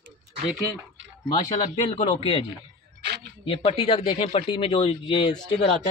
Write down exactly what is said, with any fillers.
देखें माशाल्लाह बिल्कुल ओके है जी। ये पट्टी तक देखें, पट्टी में जो ये स्टिकर आता है